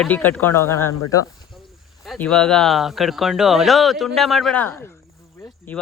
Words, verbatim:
ಕಡ್ಡಿ ಕಟ್ಕೊಂಡು ಹೋಗೋಣ ಅಂದ್ಬಿಟ್ಟು ಇವಾಗ ಕಟ್ಕೊಂಡು ಹಲೋ ತುಂಡ ಮಾಡಬೇಡ